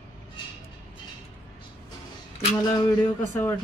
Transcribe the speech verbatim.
तुम्हाला व्हिडिओ कसा वाटला